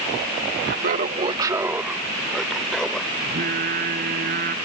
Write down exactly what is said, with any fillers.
Better watch out. I can cover.